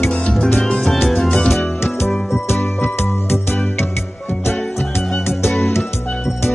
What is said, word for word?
(no speech)